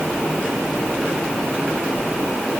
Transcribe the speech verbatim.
(no speech)